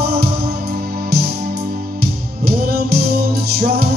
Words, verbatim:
but I'm willing to try.